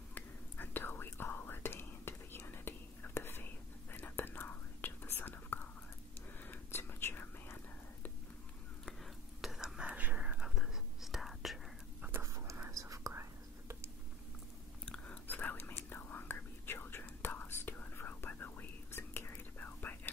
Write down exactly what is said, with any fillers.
until we all attain to the unity of the faith and of the knowledge of the Son of God, to mature manhood, to the measure of the stature of the fullness of Christ, so that we may no longer be children tossed to and fro by the waves and carried about by